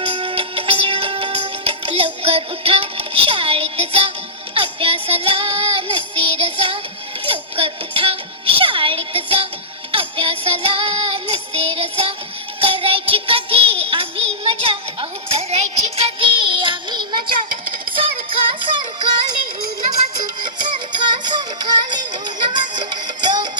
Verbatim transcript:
लवकर उठा शाळेत जा अभ्यासाला नसे रजा लवकर उठा शाळेत जा अभ्यासाला नसे रजा करायची कधी आम्ही मजा अहो करायची कधी आम्ही मजा सारखा सारखा लिहून वाचू सारखा सारखा लिहून वाचू